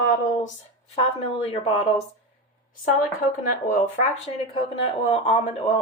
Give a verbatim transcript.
bottles, five milliliter bottles, solid coconut oil, fractionated coconut oil, almond oil,